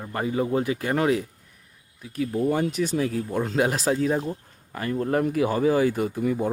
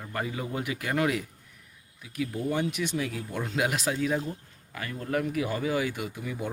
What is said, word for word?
আর বাড়ির লোক বলছে কেন রে তুই কি বউ আনছিস নাকি বরণ ডালা সাজিয়ে রাখবো? আমি বললাম কি হবে হয়তো, তুমি বড়